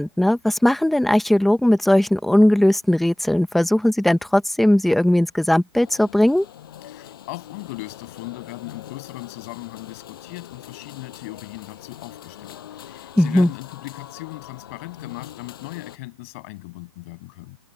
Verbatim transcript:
Ne? Was machen denn Archäologen mit solchen ungelösten Rätseln? Versuchen sie dann trotzdem, sie irgendwie ins Gesamtbild zu bringen? Auch ungelöste Funde werden im größeren Zusammenhang diskutiert und verschiedene Theorien dazu aufgestellt. Sie Mhm. werden in Publikationen transparent gemacht, damit neue Erkenntnisse eingebunden werden können.